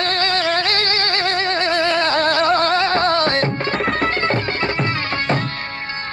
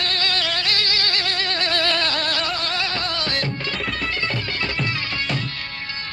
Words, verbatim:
(no speech)